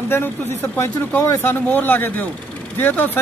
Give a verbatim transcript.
ਬੰਦੇ ਨੂੰ ਤੁਸੀਂ ਸਰਪੰਚ ਨੂੰ ਕਹੋਗੇ ਸਾਨੂੰ ਮੋਹਰ ਲਾ ਕੇ ਦਿਓ, ਜੇ ਤਾਂ